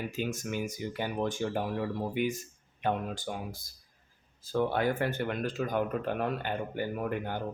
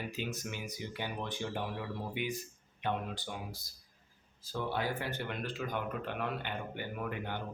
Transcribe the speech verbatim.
things means you can watch your download movies, download songs. So I hope friends have understood how to turn on aeroplane mode in our